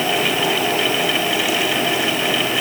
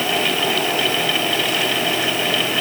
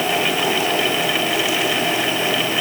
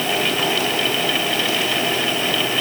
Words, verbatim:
(no speech)